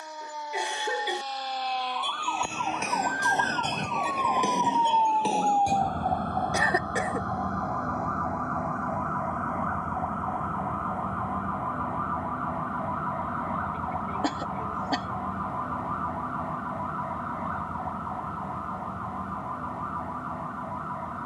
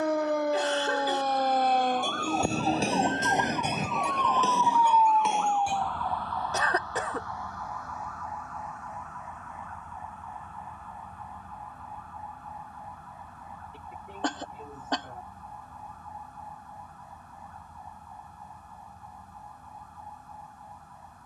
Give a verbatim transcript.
(no speech)